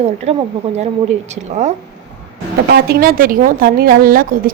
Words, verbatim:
சொல்லிட்டு நம்ம கொஞ்ச நேரம் மூடி வச்சிடலாம். இப்போ பார்த்தீங்கன்னா தெரியும் தண்ணி நல்லா கொதிச்சு